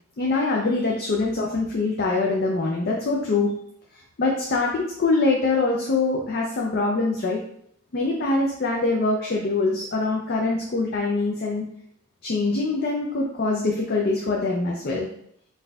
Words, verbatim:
And I agree that students often feel tired in the morning. That's so true. But starting school later also has some problems, right? Many parents plan their work schedules around current school timings, and changing them could cause difficulties for them as well.